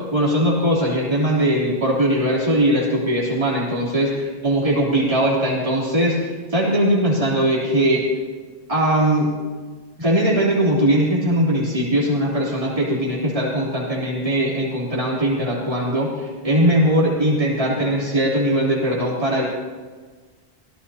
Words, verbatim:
Bueno, son dos cosas, y el tema del propio universo y la estupidez humana, entonces, como que complicado está. Entonces, ¿sabes qué estoy pensando? De que am, también depende como tú vienes que estar en un principio, si es una persona que tú tienes que estar constantemente encontrándote, interactuando, es mejor intentar tener cierto nivel de perdón para